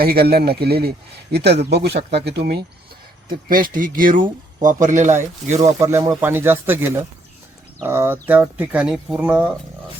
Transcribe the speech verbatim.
काही गल्ल्यांना केलेली. इथं बघू शकता की तुम्ही ते पेस्ट ही गेरू वापरलेला आहे. गेरू वापरल्यामुळे पाणी जास्त गेलं. त्या ठिकाणी पूर्ण